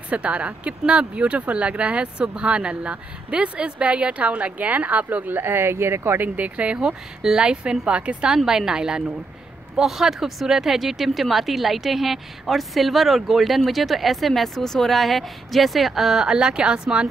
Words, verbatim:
सितारा कितना ब्यूटीफुल लग रहा है, सुभान अल्लाह। This is Bairiya town again. आप लोग ये रिकॉर्डिंग देख रहे हो life in Pakistan bye Naila नूर। बहुत खूबसूरत है जी, टिमटिमाती लाइटें हैं और सिल्वर और गोल्डन। मुझे तो ऐसे महसूस हो रहा है जैसे अल्लाह के आसमान